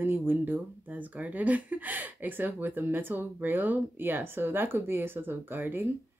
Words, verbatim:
any window that's guarded except with a metal rail. Yeah, so that could be a sort of guarding.